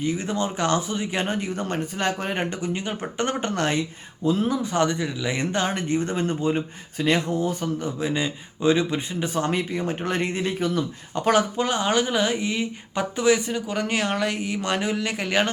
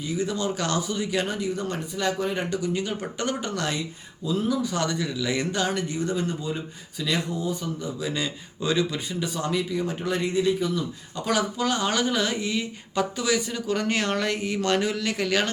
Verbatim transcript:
ജീവിതം അവർക്ക് ആസ്വദിക്കാനോ ജീവിതം മനസ്സിലാക്കാനോ രണ്ട് കുഞ്ഞുങ്ങൾ പെട്ടെന്ന് പെട്ടെന്നായി ഒന്നും സാധിച്ചിട്ടില്ല. എന്താണ് ജീവിതമെന്ന് പോലും സ്നേഹമോ സ്വന്തം പിന്നെ ഒരു പുരുഷൻ്റെ സ്വാമീപ്യമോ മറ്റുള്ള രീതിയിലേക്കൊന്നും. അപ്പോൾ അതുപോലെ ആളുകൾ ഈ പത്ത് വയസ്സിന് കുറഞ്ഞ ആളെ ഈ മാനുവലിനെ കല്യാണം